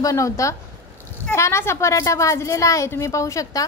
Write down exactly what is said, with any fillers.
बनवतं। छान असा पराठा भाजलेला आहे, तुम्ही पाहू शकता।